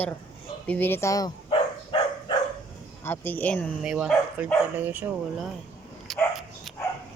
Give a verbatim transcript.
Bibili tayo. Ate, eh, may one fold talaga siya. Wala eh.